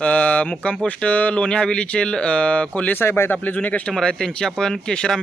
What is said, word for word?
मुक्काम पोस्ट लोणी हवेलीचे कोल्हे साहेब आहेत, आपले जुने कस्टमर आहेत, त्यांची आपण केशर